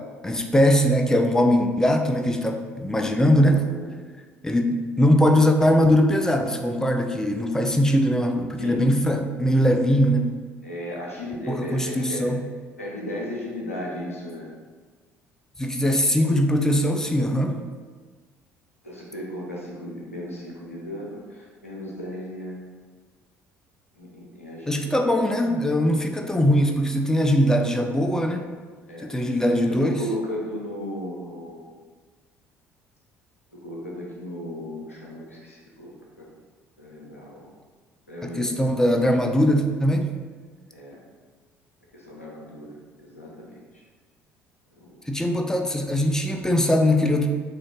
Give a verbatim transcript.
a espécie, né, que é um homem-gato, né, que a gente está imaginando, né? Ele não pode usar armadura pesada. Você concorda que não faz sentido, né? Porque ele é bem fra- meio levinho, né? É, agilidade, Pouca é, é, é, constituição. perde dez de agilidade isso, né? Se quiser cinco de proteção, sim, aham. Então se você colocar cinco menos cinco de dano, menos dez de, em, em- em Acho que tá bom, né? agilidade. Eh, Não fica tão ruim isso, porque você tem agilidade já boa, né? Você É. tem agilidade de Eu tô dois. colocando no. Tô colocando aqui no. Chama que eu esqueci de colocar pra, pra lembrar. Ó. A Pré-movimento. questão da, da armadura também. É, a questão da armadura. Exatamente. Então, Você tinha botado, a gente tinha pensado naquele outro